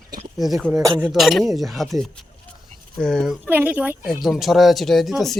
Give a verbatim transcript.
এই দেখুন এখন কিন্তু আমি এই যে হাতে একদম ছড়ায়া ছিটাই দিতেছি।